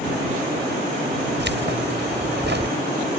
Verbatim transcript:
(no speech)